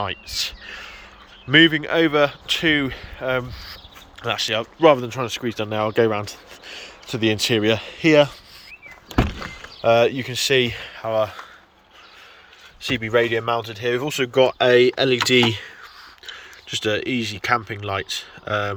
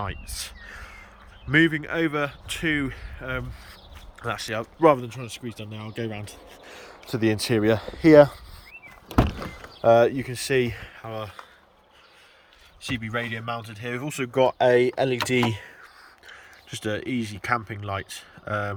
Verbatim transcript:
Heights. Moving over to, um, actually, I'll, rather than trying to squeeze down now, I'll go around to the interior here. Uh, you can see our C B radio mounted here. We've also got a L E D, just an easy camping light. Um,